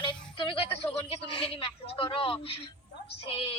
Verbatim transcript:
তুমি কইতা সবনকে তুমি জানি মেসেজ করো সে